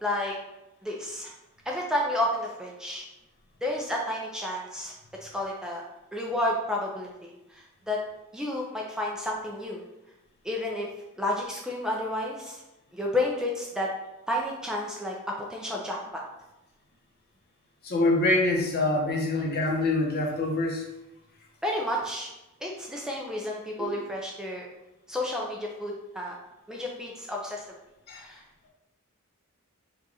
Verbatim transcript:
like this. Every time you open the fridge, there is a tiny chance, let's call it a reward probability, that you might find something new. Even if logic screams otherwise, your brain treats that tiny chance like a potential jackpot. So my brain is uh, basically gambling with leftovers. Pretty much, it's the same reason people refresh their social media food, uh, media feeds obsessively.